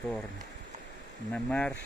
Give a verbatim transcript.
сторону. Не мерз.